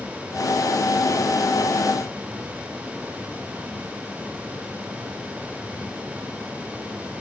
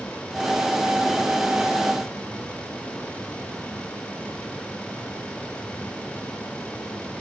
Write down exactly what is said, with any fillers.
(no speech)